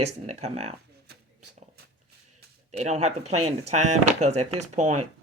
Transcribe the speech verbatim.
destined to come out. So they don't have to plan the time because at this point,